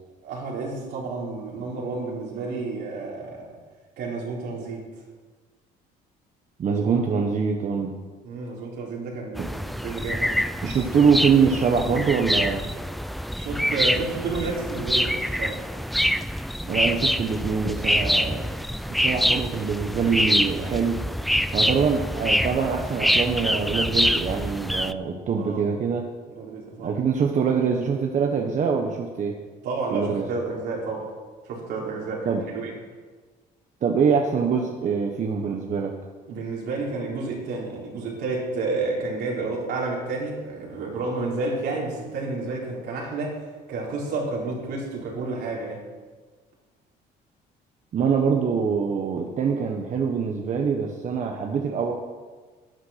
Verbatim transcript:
احمد عز طبعا نمبر واحد بالنسبه لي. آه، كان مسجون ترانزيت. مسجون ترانزيت اه. مم، مسجون ترانزيت ده كان فيلم جامد. شفت له فيلم الشبح برضه ولا؟ شفت شفت له نفس الفيلم. لا انا شفت الاثنين بس الشبح برضه كان بالنسبه لي حلو. طبعا طبعا احسن افلام ولاد رزق يعني التوب كده كده. اكيد انت شفت ولاد رزق، شفت الثلاث اجزاء ولا شفت ايه؟ طبعا لا، شفت ثلاث اجزاء طبعا. شفت ثلاث اجزاء كانوا طب حلوين. طب ايه احسن جزء فيهم بالنسبه لك؟ بالنسبه لي كان الجزء الثاني، يعني الجزء الثالث كان جايب ايرادات اعلى من الثاني برغم من ذلك يعني، بس الثاني بالنسبه لي كان كان احلى كقصه وكبلوت تويست وككل حاجه يعني. ما انا برضو التاني كان حلو بالنسبه لي، بس انا حبيت الاول.